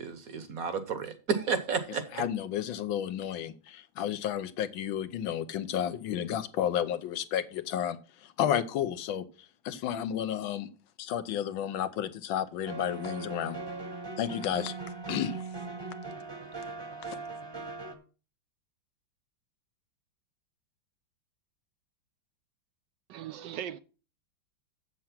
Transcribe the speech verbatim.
is is not a threat. I know, but it's just a little annoying. I was just trying to respect you. You know, Kim Ta, you and the gospel, all that. I want to respect your time. All right, cool. So that's fine. I'm gonna um start the other room, and I'll put it at the top for anybody that rings around. Thank you, guys. Hey.